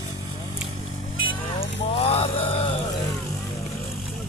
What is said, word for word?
Bora!